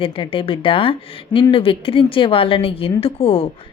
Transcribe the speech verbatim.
ఏంటంటే బిడ్డ, నిన్ను వెక్కిరించే వాళ్ళని ఎందుకు